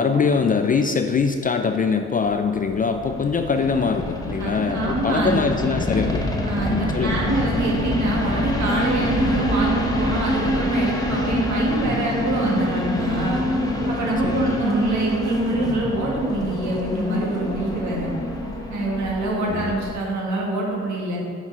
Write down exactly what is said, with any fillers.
மறுபடியும் அந்த reset, restart அப்படின்னு எப்போ ஆரம்பிக்கிறீங்களோ, அப்போ கொஞ்சம் கடினமா இருக்கும். நீங்க ஆமா. பழக்கமாயிருச்சுன்னா சரி வரும். அ அந்த சொல்லுங்க. பிளான்ல வந்து எப்படின்னா, வந்து காலையில வந்து பார்க் போனோம். அதுக்கப்புறமா எனக்கு அப்படியே மைண்ட் வேற கூட வந்துடுறாங்களா, அப்ப நான் சொல்றேன்ல, இவங்களுக்கு இவங்களால ஓட்ட முடியலையே அப்படின்ற மாரி ஒரு ஃபீல் வருது. அ இவங்க நல்லா ஓட்ட ஆரம்பிச்சுட்டாங்க, நம்மளால ஓட்ட முடியல.